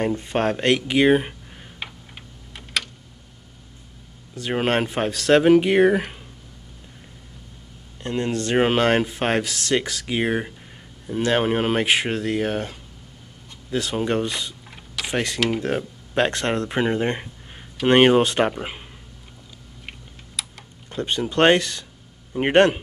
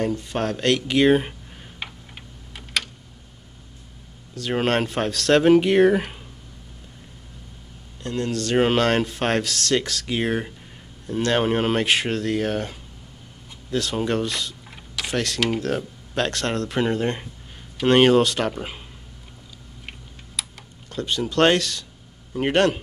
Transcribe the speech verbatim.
nine five eight gear, zero nine five seven gear, and then zero nine five six gear. And that one you want to make sure the uh, this one goes facing the back side of the printer there. And then your little stopper clips in place, and you're done.